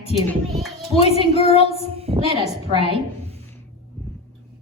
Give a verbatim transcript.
activity. Boys and girls, let us pray.